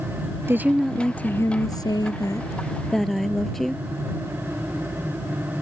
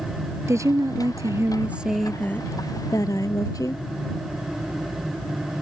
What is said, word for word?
Did you not like to hear me say that that I loved you?